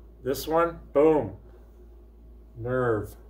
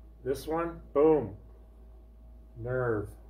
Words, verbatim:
This one, boom, nerve.